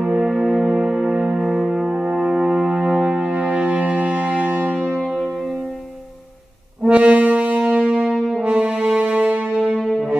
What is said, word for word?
(no speech)